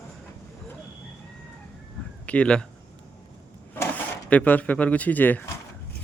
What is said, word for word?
কি লা paper paper গুছিয়েছে?